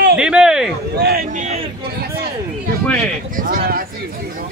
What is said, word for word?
Dime. ¿Qué fue?